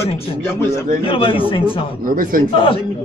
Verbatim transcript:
cinq cents. Viens, moi, ça. Viens, on va aller cinq cents. On va cinq cents.